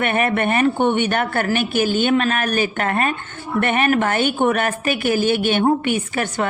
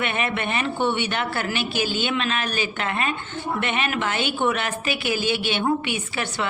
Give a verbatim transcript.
वह बहन को विदा करने के लिए मना लेता है। बहन भाई को रास्ते के लिए गेहूं पीसकर